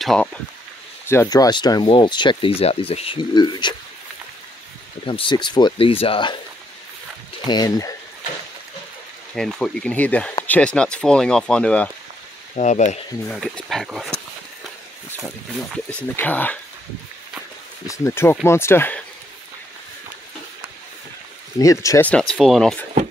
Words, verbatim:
top is our dry stone walls. Check these out. These are huge. Look, I'm six foot. These are ten, ten foot. You can hear the chestnuts falling off onto our arbo. Let me go get this pack off. Let's fucking get off. Get this in the car. This in the torque monster. You can hear the chestnuts falling off.